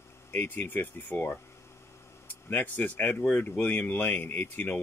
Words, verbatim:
eighteen fifty-four. Next is Edward William Lane, eighteen oh one.